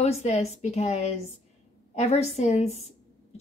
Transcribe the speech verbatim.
I chose this because ever since